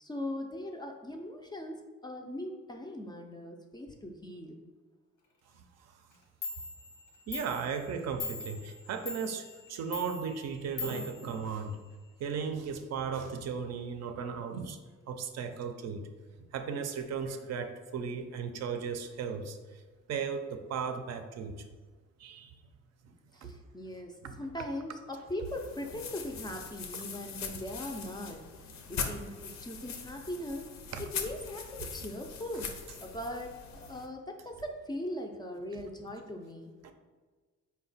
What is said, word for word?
So their uh, emotions uh, need time and uh, space to heal. Yeah, I agree completely. Happiness should not be treated like a command. Healing is part of the journey, not an obs- obstacle to it. Happiness returns gratefully and choices helps pave the path back to it. Yes, sometimes uh, people pretend to be happy even when they are not. They think choosing happiness, it means acting cheerful, Uh, but uh, that doesn't feel like a real joy to me.